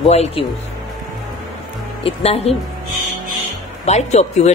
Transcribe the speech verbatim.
boil की हुई, इतना ही बारीक चॉप की हुई